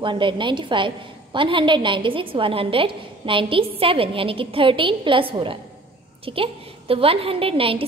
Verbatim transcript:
one hundred ninety-five, one hundred ninety-six, one hundred ninety-seven, यानी कि thirteen plus हो रहा है, ठीक है। तो one hundred ninety